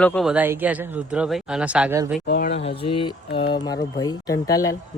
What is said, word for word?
લોકો બધા આવી ગયા છે, રુદ્રભાઈ અને સાગરભાઈ, પણ હજુ મારો ભાઈ ટંટાલાલ